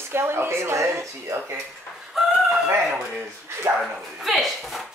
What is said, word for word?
Skelly, okay, Skelly. Let's see. Okay. Man, I know what it is. You gotta know what it is. Fish.